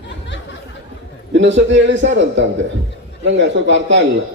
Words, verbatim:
ಇನ್ನೊಂದ್ಸತಿ ಹೇಳಿ ಸರ್ ಅಂತ ಅಂದೆ. ನಂಗೆ ಸ್ವಲ್ಪ ಅರ್ಥ ಆಗಲಿಲ್ಲ.